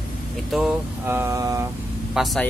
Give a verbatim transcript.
itu uh, pas saya